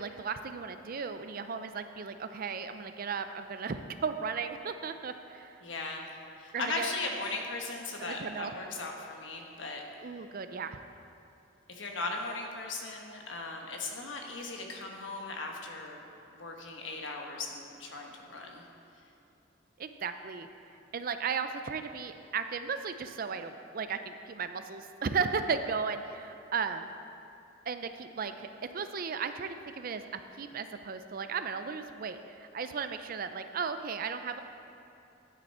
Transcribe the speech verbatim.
Like the last thing you want to do when you get home is like be like, okay, I'm gonna get up, I'm gonna go running. Yeah, I'm actually a morning person, so that, that works out for me. But ooh, good, yeah. If you're not a morning person, um, it's not easy to come home after working eight hours and trying to run. Exactly. And like I also try to be active, mostly just so I don't like I can keep my muscles going. Um, And to keep, like, it's mostly, I try to think of it as upkeep as opposed to, like, I'm going to lose weight. I just want to make sure that, like, oh, okay, I don't have